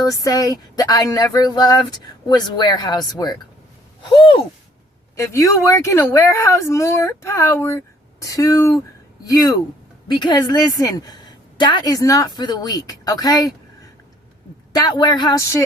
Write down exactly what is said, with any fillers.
will say that I never loved was warehouse work. Whew! If you work in a warehouse, more power to you. Because listen, that is not for the weak, okay? That warehouse shit